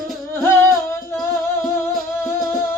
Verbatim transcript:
(no speech)